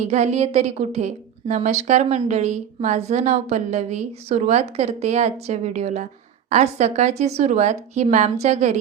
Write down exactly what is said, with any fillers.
निघालीये तरी कुठे? नमस्कार मंडळी, माझं नाव पल्लवी. सुरुवात करते आजच्या व्हिडिओला. आज सकाळची सुरुवात ही मॅमच्या घरी